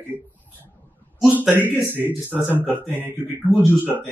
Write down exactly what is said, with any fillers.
उस तरीके से जिस तरह से हम करते हैं, क्योंकि टूल्स यूज करते हैं